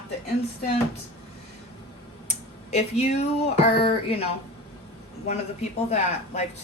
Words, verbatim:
the instant. If you are, you know, one of the people that like